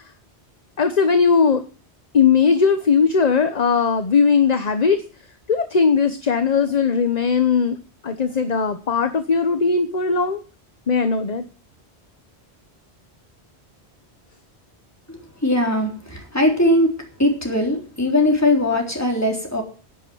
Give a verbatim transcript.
I would say when you image your future uh, viewing the habits, do you think these channels will remain, I can say, the part of your routine for long? May I know that? Yeah, I think it will, even if I watch a less of